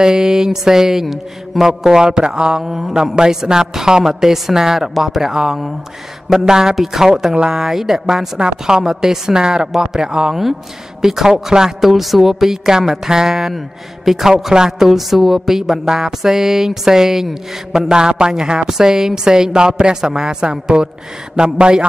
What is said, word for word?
งเซงมกอลประองดำใบสนับทอมเตสนาระบอบประองบรรดาปีเขาต่างหลายแต่บานสนับทอมเตสนาระบอบประองปีเขาคลาตูซัวปีกามทานปีเขาคลาตูซัวปีบรรดาเซงเซงบรรดาปัญหาเซงเซงดอลเปรสมาสามปุตดำใบ